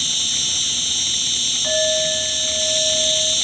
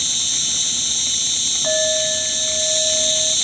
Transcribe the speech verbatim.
(no speech)